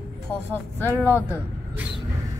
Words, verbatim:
버섯 샐러드.